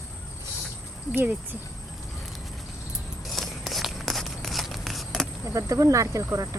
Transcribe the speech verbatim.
দিয়ে দিচ্ছি। এবার দেবো নারকেল কোড়াটা।